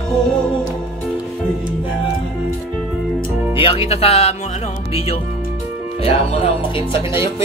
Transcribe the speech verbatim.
Di ka kita sa ano, video. Kaya mo na makita, sabi na yung